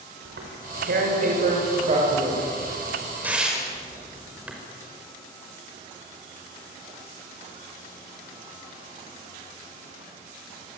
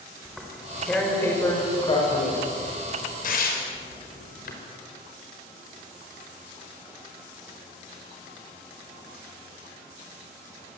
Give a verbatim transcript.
Caretaker Sukabumi.